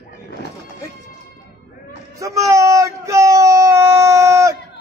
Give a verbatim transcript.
Hey. Someone go!